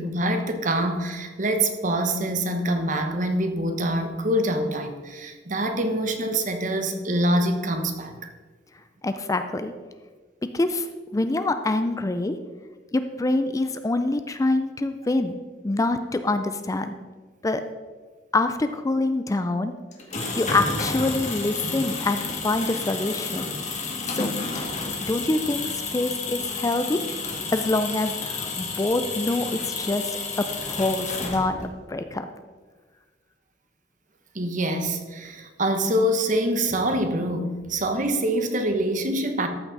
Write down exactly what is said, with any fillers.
But the calm, let's pause this and come back when we both are cool down time. That emotional settles, logic comes back. Exactly. Because when you're angry, your brain is only trying to win, not to understand. But after cooling down, you actually listen and find a solution. So, don't you think space is healthy? As long as both know it's just a pause, not a breakup. Yes. Also, saying sorry, bro. Sorry saves the relationship